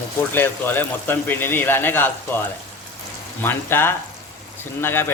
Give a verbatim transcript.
ముక్కుట్లు వేసుకోవాలి. మొత్తం పిండిని ఇలానే కాల్చుకోవాలి. మంట చిన్నగా